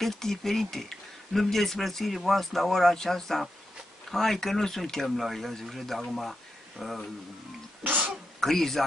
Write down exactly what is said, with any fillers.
Pe diferite. Nu despărțiri voastră la ora aceasta, hai că nu suntem noi, eu zic, acum, uh, criza